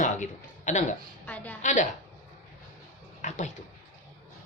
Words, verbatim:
Nah, gitu. Ada nggak? Ada. Ada. Apa itu?